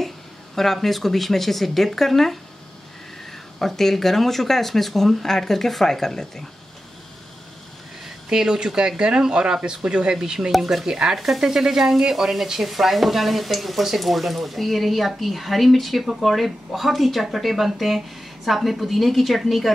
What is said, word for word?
और आपने इसको बीच में अच्छे से डिप करना है। और तेल गर्म हो चुका है, इसमें इसको हम ऐड करके फ्राई कर लेते हैं। तेल हो चुका है गर्म और आप इसको जो है बीच में यूं करके ऐड करते चले जाएंगे और इन्हें अच्छे फ्राई हो जाने देते हैं, ऊपर से गोल्डन हो जाए। तो ये रही आपकी हरी मिर्च के पकौड़े, बहुत ही चटपटे बनते हैं। साथ में पुदीने की चटनी का